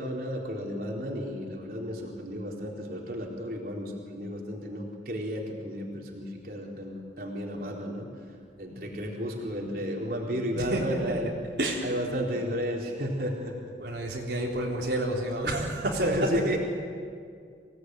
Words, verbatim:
Hablando con lo de Batman y la verdad me sorprendió bastante, sobre todo el actor igual me sorprendió bastante, no creía que podía personificar tan, tan bien a Batman, ¿no? Entre Crepúsculo, entre un vampiro y Batman hay, hay bastante diferencia. Bueno, dicen que ahí por el murciélago se va. Sí.